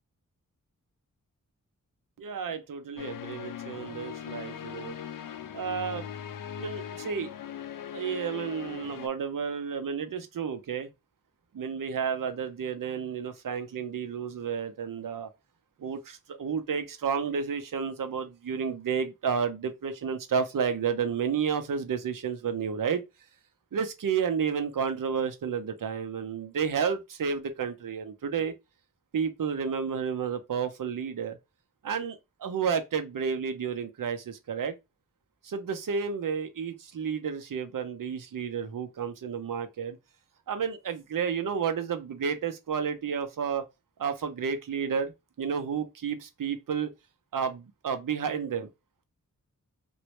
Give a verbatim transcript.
Yeah, I totally agree with you on this. Like, you know, uh, I mean, see, yeah, I mean, whatever. I mean, it is true. Okay, I mean, we have other there than you know Franklin D. Roosevelt and uh, who st- who take strong decisions about during the uh, depression and stuff like that. And many of his decisions were new, right? Risky and even controversial at the time, and they helped save the country. And today, people remember him as a powerful leader and who acted bravely during crisis. Correct. So the same way, each leadership and each leader who comes in the market, I mean, a great, you know what is the greatest quality of a of a great leader? You know who keeps people uh, uh, behind them.